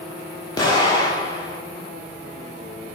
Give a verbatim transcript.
(no speech)